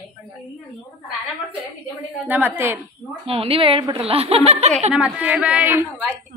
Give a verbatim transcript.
ನಮ್ಮ ಅತ್ತೆ. ಹ್ಞೂ ನೀವೇ ಹೇಳ್ಬಿಟ್ರಲ್ಲ. ನಮ್ಮ ಅತ್ತೆ ನಮ್ಮ ಅತ್ತೆ ಬಾಯ್.